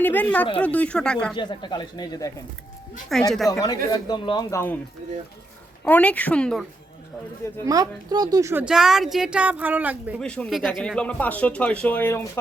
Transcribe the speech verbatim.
নেবেন মাত্র দুইশো টাকা। একটা কালেকশন এই যে দেখেন, এই যে দেখেন অনেক একদম লং গাউন, অনেক সুন্দর, মাত্র দুইশো। যার যেটা ভালো লাগবে খুবই সুন্দর। দেখেন এগুলো আমরা পাঁচশো ছয়শো এরকম